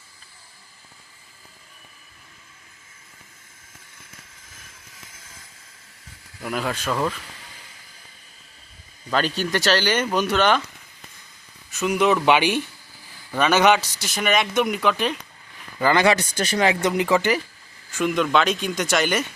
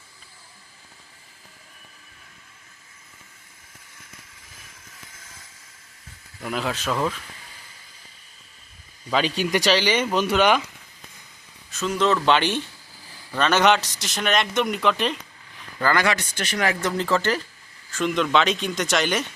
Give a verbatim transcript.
রানাঘাট শহর। বাড়ি কিনতে চাইলে বন্ধুরা সুন্দর বাড়ি রানাঘাট স্টেশনের একদম নিকটে, রানাঘাট স্টেশনের একদম নিকটে সুন্দর বাড়ি কিনতে চাইলে